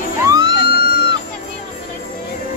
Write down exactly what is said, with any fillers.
(no speech)